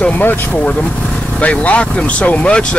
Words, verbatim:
so much for them. They like them so much